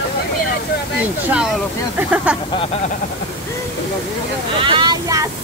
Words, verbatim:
Hinchado los pies. Ah, ya